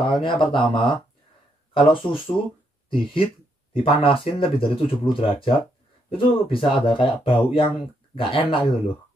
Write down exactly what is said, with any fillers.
Soalnya pertama, kalau susu dihit, dipanasin lebih dari tujuh puluh derajat, itu bisa ada kayak bau yang nggak enak gitu loh.